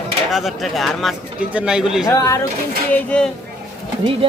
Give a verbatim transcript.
এক হাজার টাকা। আর মাছ কিনছেন না এগুলি? আরো কিনছি, এই যে